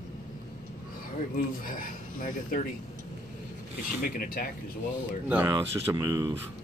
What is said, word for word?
Alright, move Magda thirty. Is she make an attack as well? Or? No. no, it's just a move.